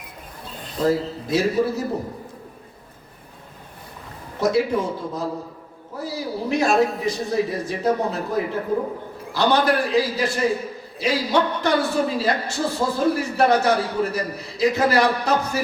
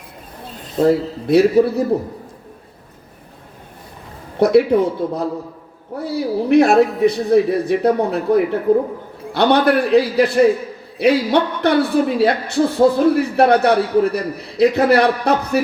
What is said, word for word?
বের করে দেব, এটাও তো ভালো। উনি আরেক দেশে যাই যেটা মনে করে এটা করো, আমাদের এই দেশে এই মক্কার জমিনে একশো ছচল্লিশ দ্বারা জারি করে দেন, এখানে আর তাফসীর